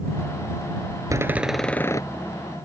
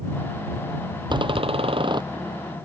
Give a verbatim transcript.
(no speech)